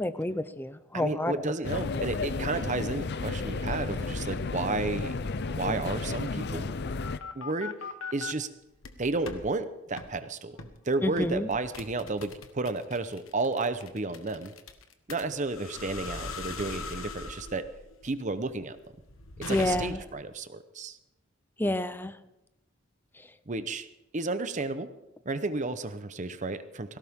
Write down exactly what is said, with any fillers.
I agree with you I mean, what doesn't wholeheartedly. help, and it, it kind of ties into the question you had of just like why why are some people worried? Is just they don't want that pedestal. They're worried that Mhm. by speaking out, they'll be put on that pedestal. All eyes will be on them. Not necessarily that they're standing out or they're doing anything different. It's just that people are looking at them. It's like a Yeah. stage fright of sorts, Yeah. which is understandable, right? I think we all suffer from stage fright from t-